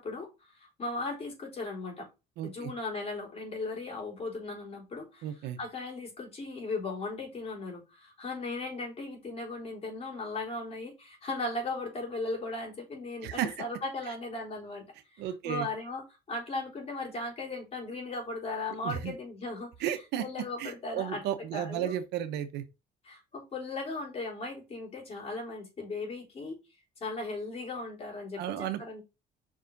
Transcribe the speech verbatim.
అప్పుడు మా వారు తీసుకొచ్చారనమాట. ఓకే. జూన్ ఆ నెలలో నేను డెలివరీ అవ్వబోతున్నానన్నప్పుడు ఓకే. ఆ కాయలు తీసుకొచ్చి, "ఇవి బావుంటాయి తిను" అన్నారు. ఆ! నేనేంటంటే ఇవి తినకూడదు నేను తినను నల్లగా ఉన్నాయి. ఆ! నల్లగా పుడతారు పిల్లలు కూడా అని చెప్పి నేను అంటే సరదాగా అలా అనేదాన్ననమాట. మా ఓకే. వారేమో "అట్లా అనుకుంటే మరి జాంకాయ తింటున్నావు గ్రీన్‌గా పుడతారా? మామిడికాయ తింటున్నావు తెల్లగా పుడతారా?" ఒక అట్లా గ కాదు. భలే చెప్పారండి అయితే. ఓహ్! పుల్లగా ఉంటాయమ్మా ఇది తింటే చాలా మంచిది. బేబీకి చాలా హెల్తీగా ఉంటారని చెప్పి అను అను చెప్పారన్